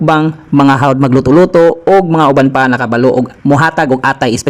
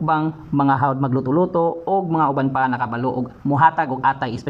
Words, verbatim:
bang mga hawd magluto-luto og mga uban pa nakabalo og mohatag og atay